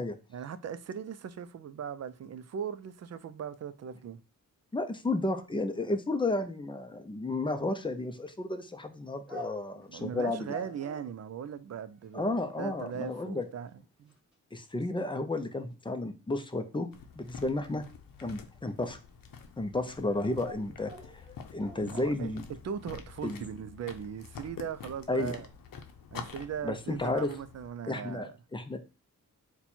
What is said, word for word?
يعني حتى ال ثري لسه شايفه بيتباع ب ألفين، ال فور لسه شايفه بيتباع ب تلات آلاف جنيه. لا الفور ده يعني، الفور ده يعني ما ما يعتبرش قديم، الفور ده لسه لحد النهارده ما شغال بقاش عادي جدا. غالي يعني، ما بقول لك بقى ب اه اه ما انا تلات آلاف بقول لك، وبتاع. الثري بقى هو اللي كان فعلا. بص هو التو بالنسبه لنا احنا كان كان طفره، كان طفره رهيبه. انت انت ازاي هو ال... التو طفولتي إز... بالنسبه لي، ال ثري ده خلاص ايوه. بقى. ال ثري ده بس انت ابتديت العبه عارف مثلا وانا احنا احنا